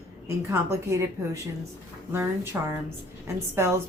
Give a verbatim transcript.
in complicated potions, learn charms, and spells